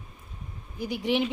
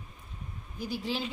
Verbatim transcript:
ఇది గ్రీన్